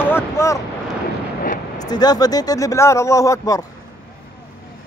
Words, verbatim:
الله أكبر. استهداف مدينة إدلب الآن. الله أكبر.